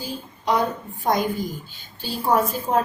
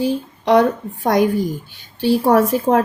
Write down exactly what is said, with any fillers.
और फाइव ये, तो ये कौन से क्वार्टर